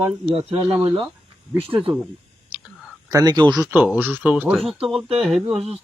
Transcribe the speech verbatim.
ছেলের নাম হইল বিষ্ণু চৌধুরী। তার নাকি অসুস্থ অসুস্থ অবস্থা? অসুস্থ বলতে হেভি অসুস্থ।